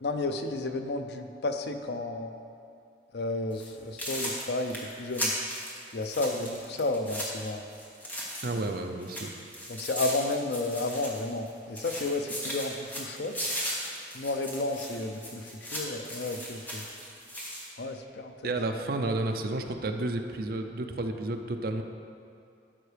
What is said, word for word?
Non, mais il y a aussi les événements du passé quand euh, Saul, et cetera, il était plus jeune. Il y a ça, il y a tout ça dans la saison. Ah ouais, ouais, ouais, aussi. Donc c'est avant même, euh, avant vraiment. Et ça, c'est ouais, c'est couleur un peu plus chouette. Noir et blanc, c'est le futur. Ouais, okay, okay. Ouais, super. Et à la fin, dans la dernière saison, je crois que tu as deux épisodes, deux, trois épisodes totalement